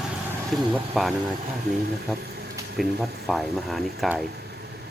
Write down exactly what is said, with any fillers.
ซึ่งวัดป่านานาชาตินี้นะครับเป็นวัดฝ่ายมหานิกาย